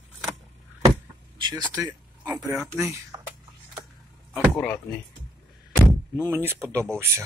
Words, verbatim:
Чистий, опрятний, акуратний. Ну, мені сподобався.